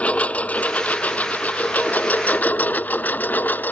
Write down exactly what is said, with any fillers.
(no speech)